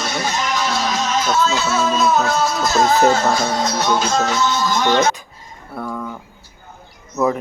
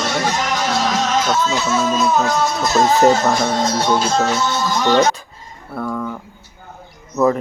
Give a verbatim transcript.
Sasmakan ini untuk riset bahan di sekitar buat